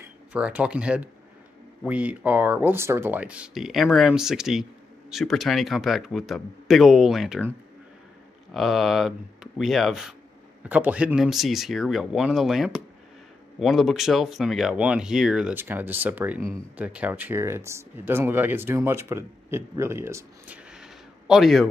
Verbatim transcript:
For our talking head, we are, well, let's start with the lights. The Amaram sixty, super tiny compact with the big old lantern. Uh, we have a couple hidden M Cs here. We got one on the lamp, one on the bookshelf, then we got one here that's kind of just separating the couch here. It's, it doesn't look like it's doing much, but it, it really is. Audio.